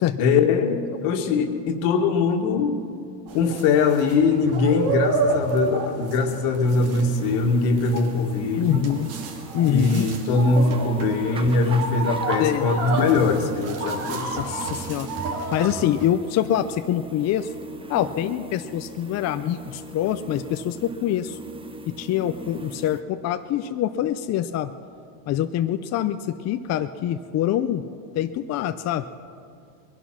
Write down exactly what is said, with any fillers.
É, oxi, e todo mundo com fé ali, ninguém, graças a Deus, graças a Deus adoeceu, ninguém pegou Covid Uhum. Uhum. e todo mundo ficou bem e a gente fez a peça, foi Sei. uma das melhores que a gente já fez. Nossa senhora. Mas assim, eu, se eu falar pra você que eu não conheço, ah, eu tenho pessoas que não eram amigos próximos, mas pessoas que eu conheço e tinham um, um certo contato que chegou a falecer, sabe? Mas eu tenho muitos amigos aqui, cara, que foram até entubados, sabe?